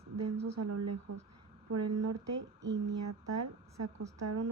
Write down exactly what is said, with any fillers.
densos a lo lejos. Por el norte, Iniatal se acostaron